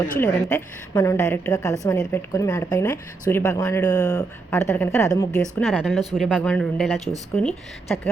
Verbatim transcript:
లేదంటే మనం డైరెక్ట్గా కలసం అనేది పెట్టుకుని మేడపైన సూర్యభగవానుడు పడతాడు కనుక రథం ముగ్గేసుకుని ఆ రథంలో సూర్యభగవానుడు ఉండేలా చూసుకుని చక్కగా